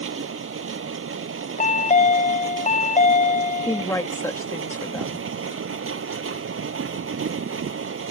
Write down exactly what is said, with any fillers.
He writes such things for them.